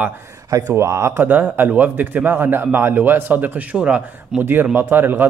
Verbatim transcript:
حيث عقد الوفد اجتماعا مع اللواء صادق الشورى مدير مطار الغرب